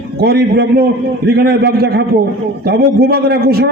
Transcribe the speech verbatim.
गरीब रग्न रिगणे बागजा खापो तब गुबागरा घोषणा